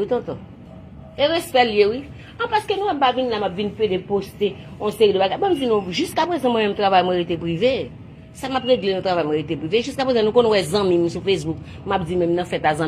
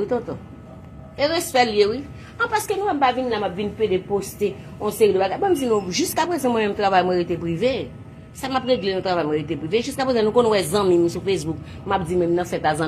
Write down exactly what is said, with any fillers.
Tonton. Et respect lié oui. Ah parce que nous on pas venir là m'a venir peu de poster on série de bagages. Bon si nous jusqu'à présent moi même travail moi était privé. Ça m'a réglé le travail moi était privé jusqu'à présent nous connaissons amis sur Facebook. M'a dit même dans fait